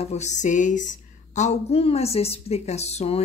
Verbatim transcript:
a vocês algumas explicações